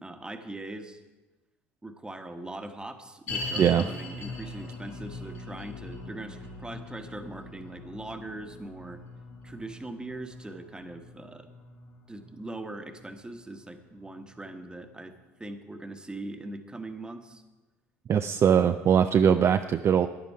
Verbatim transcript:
uh, I P As require a lot of hops, which are yeah. becoming increasingly expensive. So they're trying to, they're going to probably try to start marketing like lagers, more traditional beers to kind of uh, to lower expenses is like one trend that I think we're going to see in the coming months. Yes, uh, we'll have to go back to good old